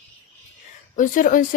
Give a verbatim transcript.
Unsur-unsur